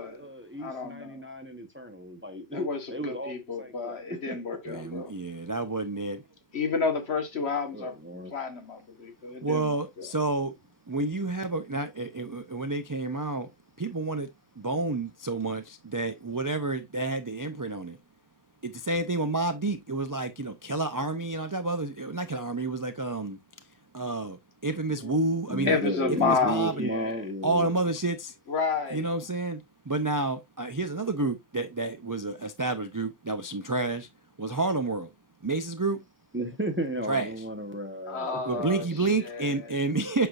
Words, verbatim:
Uh, East ninety-nine and Eternal. Like there were some good people, but it didn't work out. Yeah, yeah, that wasn't it. Even though the first two albums are platinum, I believe. But it well, so when you have a not it, it, when they came out, people wanted Bone so much that whatever they had the imprint on it. It's the same thing with Mobb Deep. It was like, you know, Killer Army and all type of others. It, not Killer Army. It was like um, uh, Infamous Woo. I mean, Infamous Mob and yeah, all them other shits. Right. You know what I'm saying? But now uh, here's another group that that was an established group that was some trash. Was Harlem World. Mace's group. Trash. Uh, with Blinky Blink shit. and and